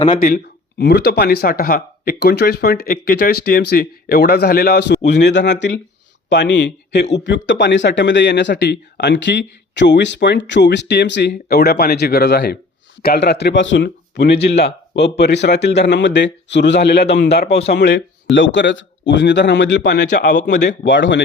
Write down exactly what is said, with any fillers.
धरणातील मृत पाणीसाठा हा एकोणचाळीस पॉईंट एक्केचाळीस टी एम सी एवढा झालेला असून उजनी धरणातील पाणी हे उपयुक्त पाणीसाठ्यामध्ये येण्यासाठी आणखी चोवीस पॉईंट चोवीस टी एम सी एवढ्या पाण्याची गरज आहे। काल रात्रीपासून पुणे जिल्हा व परिसरातील धरणांमध्ये सुरू झालेल्या दमदार पावसामुळे लवकरच उजनी धरणामधील पाण्याच्या आवकमध्ये वाढ होण्याची